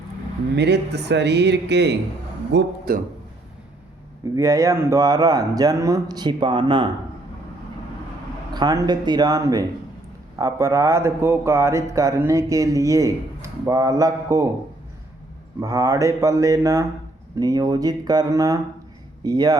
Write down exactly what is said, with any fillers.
मृत शरीर के गुप्त व्यायाम द्वारा जन्म छिपाना। खंड तिरानवे। अपराध को कारित करने के लिए बालक को भाड़े पर लेना, नियोजित करना या